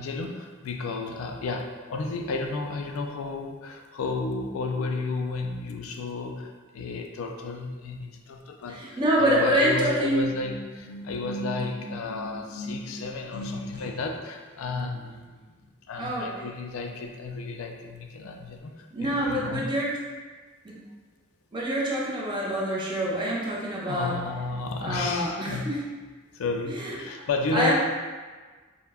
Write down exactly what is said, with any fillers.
Angelo, because uh, yeah, honestly, I don't know, I don't know how how old were you when you saw a turtle and Ninja Turtle, but No, but what I I'm was I was talking. like I was like uh, six, seven or something like that, and and I Oh, really like it. I really like Michelangelo. no, but but you're but you're talking about other show. I am talking about. Uh, Uh, sorry, but you like I